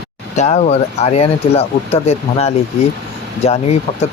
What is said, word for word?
त्यावर आर्याने तिला उत्तर देत म्हणाली की जान्हवी फक्त